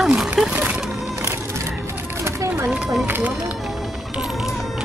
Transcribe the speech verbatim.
Ba't kayo manis-panis mo?